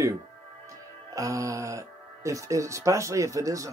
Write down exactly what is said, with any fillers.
you. Uh, if, especially if it isn't